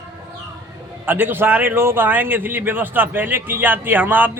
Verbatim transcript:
अधिक सारे लोग आएंगे इसलिए व्यवस्था पहले की जाती है। हम आप